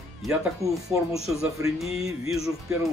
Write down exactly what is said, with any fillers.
Я такую форму шизофрении вижу в первую